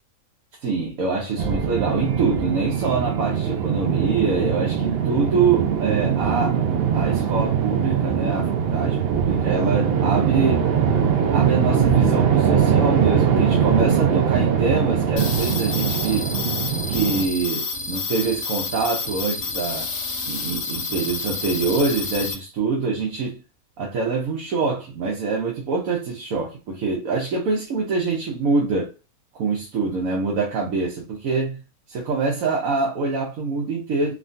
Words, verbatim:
Sim, eu acho isso muito legal. Em tudo, nem só na parte de economia, eu acho que tudo, é, a, a escola pública, né, a faculdade pública, ela abre, abre a nossa visão pro social mesmo, que a gente começa a tocar em temas que às vezes a gente que, que não teve esse contato antes da, em, em períodos anteriores, né, de estudo, a gente até leva um choque, mas é muito importante esse choque, porque acho que é por isso que muita gente muda com o estudo, né? Muda a cabeça, porque você começa a olhar para o mundo inteiro